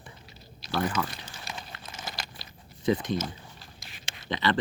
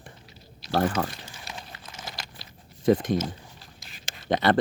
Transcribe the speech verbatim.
by heart. fifteen. The Abbot